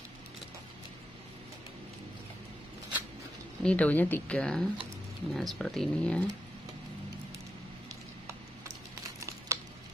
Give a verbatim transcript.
Ini daunnya tiga, nah seperti ini ya.